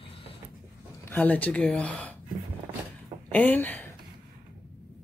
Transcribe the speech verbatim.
Holla at your girl. And